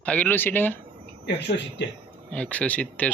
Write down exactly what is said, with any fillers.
આ કેટલું સીટિંગ એકસો સિત્તેર એકસો સિત્તેર